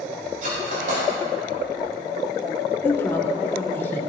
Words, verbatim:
No problem.